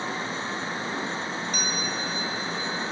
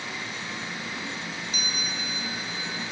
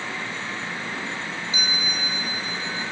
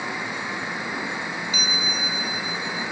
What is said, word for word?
(no speech)